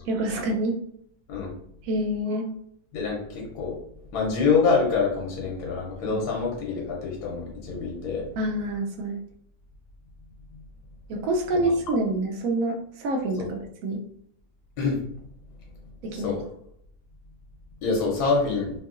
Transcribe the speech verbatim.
横須賀に。うん。へえ。で、なんか結構、まあ需要があるからかもしれんけど、なんか不動産目的で買ってる人も一部いて、ああ、そうやね。横須賀に住んでもね、そんなサーフィンとかそう、別にできない。そう。いや、そう、サーフィン